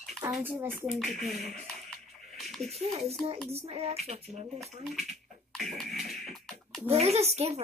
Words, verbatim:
I don't see my skin into candles. It can't. It's not. This is not your Xbox mode. It's fine. There is a skin for